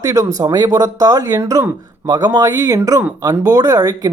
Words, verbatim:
காத்திடும் சமயபுரத்தாள் என்றும் மகமாயி என்றும் அன்போடு அழைக்கின்றனர்.